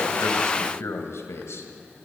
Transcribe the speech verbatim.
appear on his face.